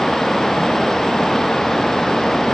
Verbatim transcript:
(no speech)